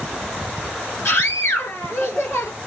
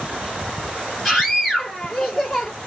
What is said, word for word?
(no speech)